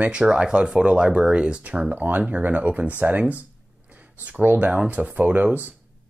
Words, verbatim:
Make sure iCloud Photo Library is turned on. You're going to open Settings, scroll down to Photos,